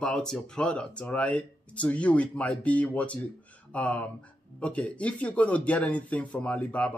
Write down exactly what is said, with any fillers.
about your product, all right? To you, it might be what you, um, okay, if you're going to get anything from Alibaba,